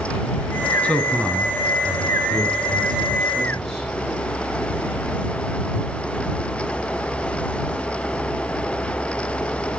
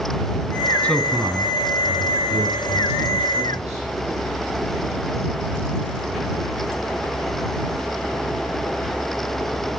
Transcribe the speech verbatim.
So far, I've worked on elephants,